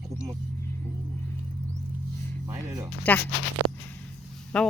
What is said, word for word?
คุมไม้เลยเหรอจ้ะเรา